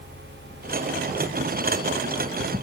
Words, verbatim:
(no speech)